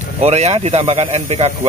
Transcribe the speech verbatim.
Urea ditambahkan N P K dua